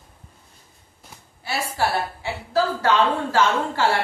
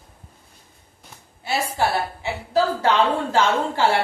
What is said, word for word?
Ash colour, একদম দারুণ দারুণ কালার।